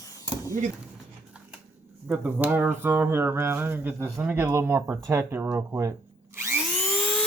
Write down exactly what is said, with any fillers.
Got the virus on here, man. Let me get this. Let me get a little more protected real quick.